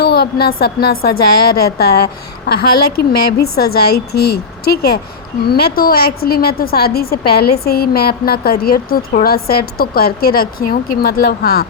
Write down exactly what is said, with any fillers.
वो अपना सपना सजाया रहता है, हालांकि मैं भी सजाई थी, ठीक है। मैं तो एक्चुअली मैं तो शादी से पहले से ही मैं अपना करियर तो थोड़ा सेट तो करके रखी हूँ कि मतलब हाँ